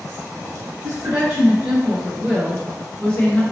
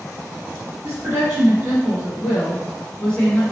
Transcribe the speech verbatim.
This production of Dimples at Will was a